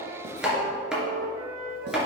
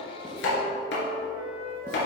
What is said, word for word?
(no speech)